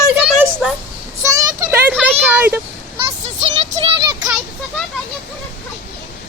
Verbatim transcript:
Arkadaşlar. Ben de kaydım. Nasıl? Sen oturarak kay. Bu sefer ben yatarak kayayım.